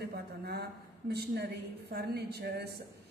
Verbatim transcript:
பார்த்தோம்னா machinery, furnitures,